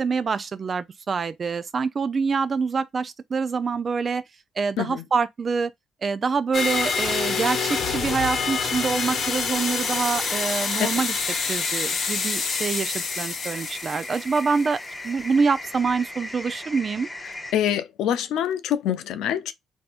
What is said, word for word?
istemeye başladılar bu sayede. Sanki o dünyadan uzaklaştıkları zaman, böyle, eee, Hı daha hı. farklı, eee, daha, böyle, eee, gerçekçi bir hayatın içinde olmak biraz onları daha, eee, normal Evet. hissettirdi gibi bir şey yaşadıklarını söylemişlerdi. Acaba ben de bu bunu yapsam aynı sonuca ulaşır mıyım? Eee, ulaşman çok muhtemel. Çü